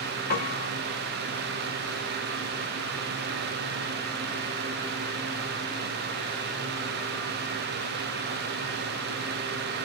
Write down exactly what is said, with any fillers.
(no speech)